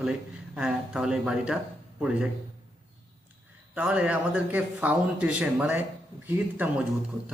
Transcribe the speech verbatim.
তাহলে তাহলে বাড়িটা পড়ে যায়। তাহলে আমাদেরকে ফাউন্ডেশন মানে ভিতটা মজবুত করতে